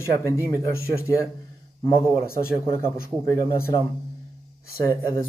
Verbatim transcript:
Çështja e pendimit është çështje madhore, saqë kur e ka përshkruar pejgamberi selam se edhe